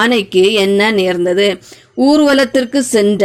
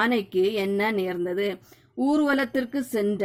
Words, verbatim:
யானைக்கு என்ன நேர்ந்தது? ஊர்வலத்திற்கு சென்ற